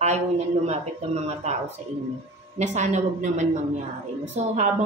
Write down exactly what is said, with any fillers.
ayaw nang lumapit ng mga tao sa inyo, na sana wag naman mangyari. So habang